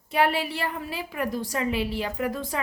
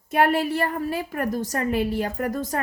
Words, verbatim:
क्या ले लिया हमने, प्रदूषण ले लिया, प्रदूषण